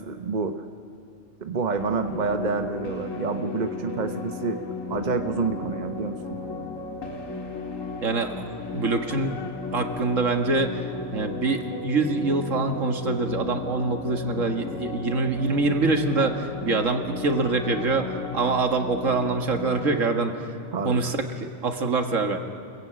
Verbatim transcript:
bu bu hayvana bayağı değer veriyorlar. Ya bu blok üçün felsefesi acayip uzun bir konu ya, biliyor musun? Yani blok üçün hakkında bence yani bir yüz yıl falan konuşulabilir. Adam on dokuz yaşına kadar, yirmi yirmi bir yaşında bir adam, iki yıldır rap yapıyor ama adam o kadar anlamlı şarkılar yapıyor ki ben konuşsak asırlar sürer.